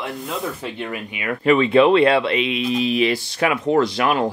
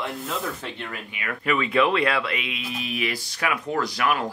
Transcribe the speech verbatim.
Another figure in here. Here we go. We have a, it's kind of horizontal